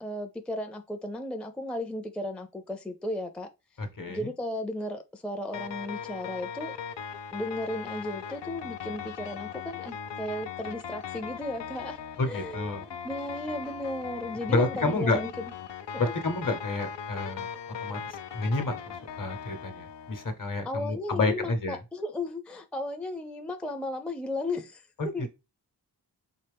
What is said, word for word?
eee, pikiran aku tenang dan aku ngalihin pikiran aku ke situ ya, Kak. Jadi Oke. kayak denger suara orang bicara itu, dengerin aja itu tuh bikin pikiran aku kan, eh, kayak terdistraksi gitu ya, Kak. Oh gitu. Nah iya bener, jadi yang Berarti kamu tadinya nggak mungkin berarti mhm? kamu nggak kayak, eee, otomatis ngenyimak maksud eee, ceritanya? Bisa kayak kamu Awalnya abaikan nyimak, aja? Kak, heeh, awalnya nyimak lama-lama hilang. Oh git